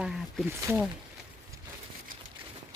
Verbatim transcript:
ปลาเป็นซอย